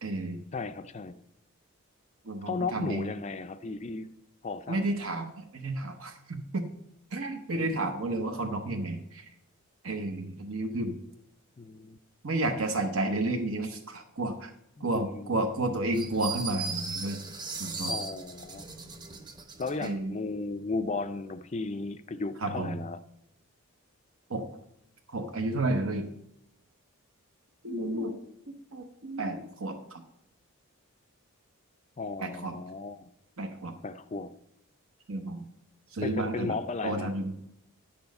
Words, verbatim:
เออใช่ครับใช่คุณพเข้านอกหนูงษ์ทำเองยังไงอะครับพี่พี่พอทราไม่ได้บไหมถามเนี่ยไม่ได้ถามไม่ได้ถามเขาเลยว่าเขาน็อกยังไงเอออันนี้คืออืมไม่อยากจะใส่ใจในเรื่องนี้กลัวกลัวอืกลัวกลัวมตัวเองกลัวขึ้นมาอะไรอย่างเงี้ยด้วยส่วนตัวอ๋อแล้วอเออย่างงูองูบอลของพี่นี้อายุครับผมเท่าไหร่แล้วหกหกอายุเท่าไหร่นะเลยแปดขวบครับอ๋แปดขวบอแปดขวบแปดขวบซื้อมาซื้อเป็นเป็นเป็นมาตั้งแต่แบบม็อบอะไรโตทันครับ